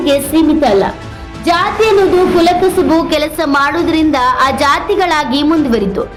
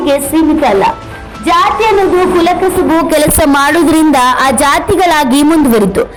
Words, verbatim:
ಸೀಮಿತ ಅಲ್ಲ. ಜಾತಿ ಅನ್ನೋದು ಕುಲಕಸುಬು ಕೆಲಸ ಮಾಡುವುದರಿಂದ ಆ ಜಾತಿಗಳಾಗಿ ಮುಂದುವರಿತು.